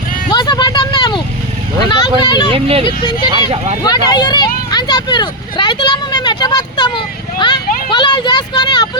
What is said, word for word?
మోసపడ్డాం మేము అని చెప్పారు. రైతులము మేము ఎట్లా బతుకుతాము? పొలాలు చేసుకొని అప్పుల